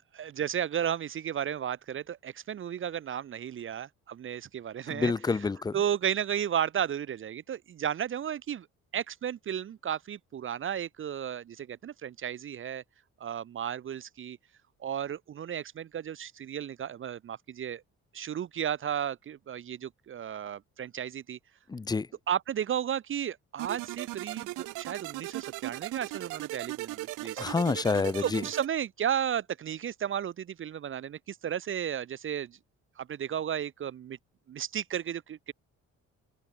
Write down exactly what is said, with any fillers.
अ, जैसे अगर हम इसी के बारे में बात करें तो एक्स-मेन मूवी का अगर नाम नहीं लिया हमने इसके बारे में बिल्कुल, बिल्कुल। तो कहीं न कहीं वार्ता अधूरी रह जाएगी। तो जानना चाहूँगा कि एक्स-मेन फ़िल्म काफ़ी पुराना एक जिसे कहते हैं ना फ्रैंचाइज़ी है अ, मार्वल्स की और उन्होंने एक्स-मेन का जो सीरियल निका म माफ़ कीजिए शुरू किया था कि ब ये जो अ, फ्रैंचाइज़ी थी। जी। तो आपने देखा होगा कि आज से करीब शायद उन्नीस सौ सत्तानवे के आस-पास उन्होंने पहली फ़िल्म रिलीज़ की थी। हाँ, शायद। तो जी। उस समय क्या तकनीकें इस्तेमाल होती थी फ़िल्में बनाने में? किस तरह से जैसे ज आपने देखा होगा एक मि मिस्टिक करके जो कि कि